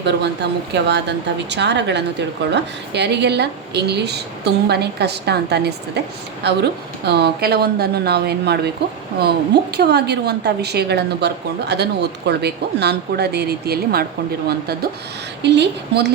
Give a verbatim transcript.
ಬರುವಂಥ ಮುಖ್ಯವಾದಂಥ ವಿಚಾರಗಳನ್ನು ತಿಳ್ಕೊಳ್ಳುವ. ಯಾರಿಗೆಲ್ಲ ಇಂಗ್ಲೀಷ್ ತುಂಬಾ ಕಷ್ಟ ಅಂತ ಅನ್ನಿಸ್ತದೆ ಅವರು ಕೆಲವೊಂದನ್ನು ನಾವು ಏನು ಮಾಡಬೇಕು, ಮುಖ್ಯವಾಗಿರುವಂಥ ವಿಷಯಗಳನ್ನು ಬರ್ಕೊಂಡು ಅದನ್ನು ಓದ್ಕೊಳ್ಬೇಕು. ನಾನು ಕೂಡ ಅದೇ ರೀತಿಯಲ್ಲಿ ಮಾಡ್ಕೊಂಡಿರುವಂಥದ್ದು. ಇಲ್ಲಿ ಮೊದಲು